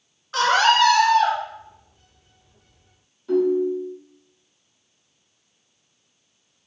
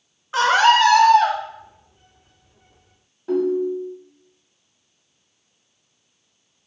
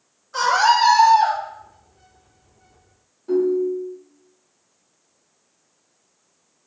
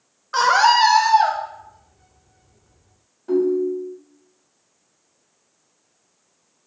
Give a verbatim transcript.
(no speech)